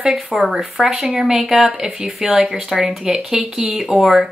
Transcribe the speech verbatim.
Perfect for refreshing your makeup if you feel like you're starting to get cakey or